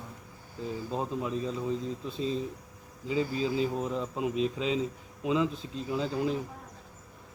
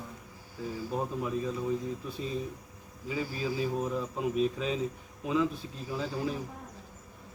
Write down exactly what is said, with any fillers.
ਤੇ ਬਹੁਤ ਮਾੜੀ ਗੱਲ ਹੋਈ ਜੀ। ਤੁਸੀਂ ਜਿਹੜੇ ਵੀਰ ਨੇ ਹੋਰ ਆਪਾਂ ਨੂੰ ਵੇਖ ਰਹੇ ਨੇ ਉਹਨਾਂ ਨੂੰ ਤੁਸੀਂ ਕੀ ਕਹਿਣਾ ਚਾਹੁੰਦੇ ਹੋ?